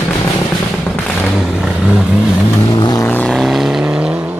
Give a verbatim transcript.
(no speech)